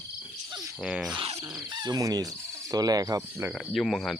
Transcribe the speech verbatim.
เออยุ่มมึงนี่ตัวแรกครับแล้วก็ยุ่มมึงหัน